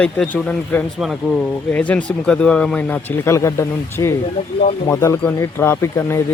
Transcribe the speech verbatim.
అయితే చూడండి ఫ్రెండ్స్, మనకు ఏజెన్సీ ముఖద్వారమైన చిలకలగడ్డ నుంచి మొదలుకొని ట్రాఫిక్ అనేది